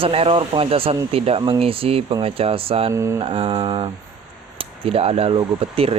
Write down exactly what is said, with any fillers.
Error pengecasan tidak mengisi, pengecasan uh, tidak ada logo petir